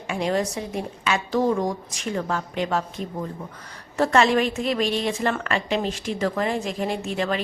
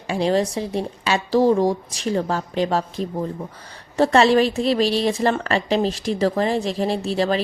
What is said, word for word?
Anniversary দিন এত রোদ ছিল, বাপরে বাপ কি বলবো। তো কালীবাড়ি থেকে বেরিয়ে গেছিলাম একটা মিষ্টির দোকানে, যেখানে দিদাবাড়ি